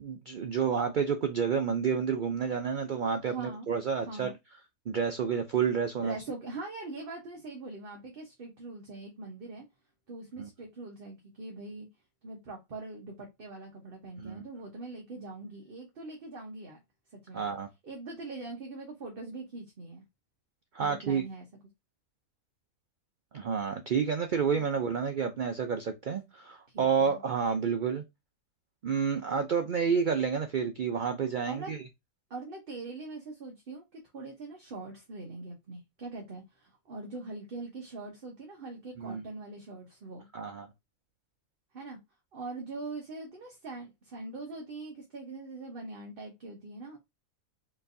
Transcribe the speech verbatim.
जो जो वहाँ पे जो कुछ जगह मंदिर वंदिर घूमने जाना है ना, तो वहाँ पे अपने को हाँ, थोड़ा सा अच्छा हाँ। ड्रेस हो गया, फुल ड्रेस होना ड्रेस चाहिए। होके हाँ यार, ये बात तो सही बोली। वहाँ पे क्या स्ट्रिक्ट रूल्स हैं, एक मंदिर है तो उसमें हम्म, स्ट्रिक्ट रूल्स हैं कि, कि भाई तुम्हें प्रॉपर दुपट्टे वाला कपड़ा पहन के आना है, तो हम्म, वो तो मैं लेके जाऊंगी, एक तो लेके जाऊंगी यार, सच में। हाँ एक दो तो ले जाऊंगी क्योंकि मेरे को फोटोज भी खींचनी है, हाँ अगर प्लान ठीक। है ऐसा कुछ। हाँ ठीक है ना, फिर वही मैंने बोला ना कि अपने ऐसा कर सकते हैं। ठीक है। और हाँ बिल्कुल। हम्म, हाँ तो अपने यही कर लेंगे ना फिर कि वहाँ पे और ना, जाएंगे। और ना तेरे लिए मैं ऐसा सोच रही हूँ कि थोड़े से ना शॉर्ट्स ले लेंगे अपने, क्या कहता है? और जो हल्के हल्के शर्ट्स होती है ना, हल्के हम्म, कॉटन वाले शर्ट्स, वो हाँ हाँ है ना। और जो ऐसे होती है ना, सैं, सैंडोज होती हैं किस तरीके से, जैसे बनियान टाइप की होती है ना,